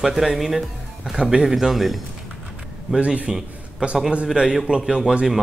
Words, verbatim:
Vai atirar em mim, né? Acabei revidando nele. Mas enfim, pessoal, como vocês viram aí, eu coloquei algumas imagens